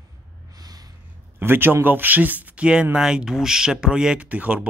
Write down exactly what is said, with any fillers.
Wyciągał wszystkie najdłuższe projekty